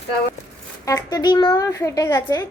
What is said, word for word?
একটা ডিম আমার ফেটে গেছে।